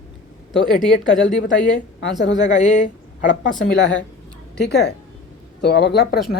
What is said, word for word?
तो अठासी का जल्दी बताइए, आंसर हो जाएगा ए, हड़प्पा से मिला है। ठीक है, तो अब अगला प्रश्न है